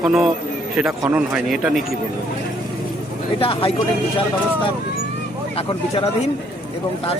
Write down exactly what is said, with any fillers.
এখনো সেটা খনন হয়নি, এটা নিয়ে কি বলবেন? এটা হাইকোর্টের বিচার ব্যবস্থা এখন বিচারাধীন এবং তার